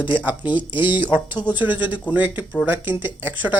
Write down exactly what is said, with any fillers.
যদি আপনি এই অর্থ বছরে যদি কোনো একটি প্রোডাক্ট কিনতে একশো টাকা